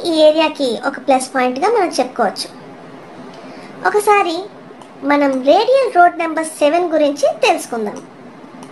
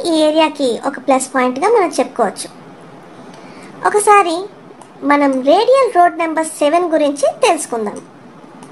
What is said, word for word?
ఈ ఏరియాకి ఒక ప్లస్ పాయింట్గా మనం చెప్పుకోవచ్చు. ఒకసారి మనం రేడియల్ రోడ్ నెంబర్ సెవెన్ గురించి తెలుసుకుందాం.